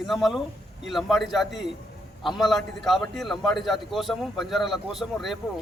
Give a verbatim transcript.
లింగమ్మలు ఈ లంబాడి జాతి అమ్మ లాంటిది కాబట్టి లంబాడి జాతి కోసము బంజారాల కోసము రేపు